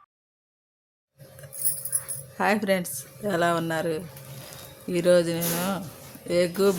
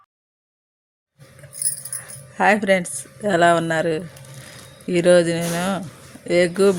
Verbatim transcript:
Hi friends, ఎలా ఉన్నారు? ఈరోజు నేను ఎగ్